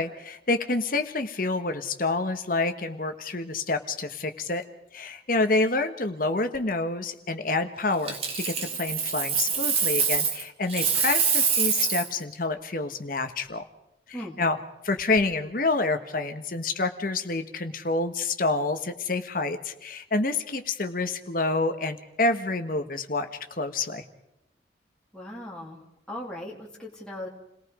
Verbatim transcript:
They can safely feel what a stall is like and work through the steps to fix it. You know, they learn to lower the nose and add power to get the plane flying smoothly again, and they practice these steps until it feels natural. Hmm. Now, for training in real airplanes, instructors lead controlled stalls at safe heights, and this keeps the risk low and every move is watched closely. Wow. All right. That's good to know.